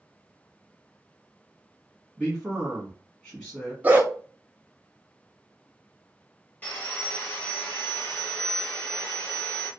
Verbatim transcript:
Be firm, she said.